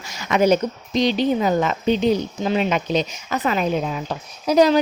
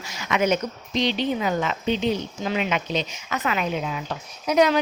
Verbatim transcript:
അതിലേക്ക് പിടി എന്നുള്ള പിടി നമ്മൾ ഉണ്ടാക്കില്ലേ ആ സാധനം അതിലിടണം കേട്ടോ. എന്നിട്ട് നമ്മൾ